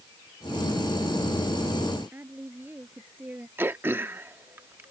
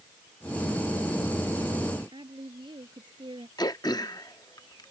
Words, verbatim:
Add review could be